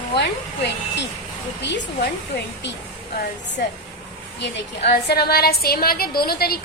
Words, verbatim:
One twenty rupees one twenty answer. ये देखिए answer हमारा सेम आ गया, दोनों तरीके